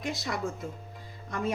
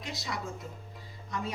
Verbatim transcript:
কে স্বাগত। আমি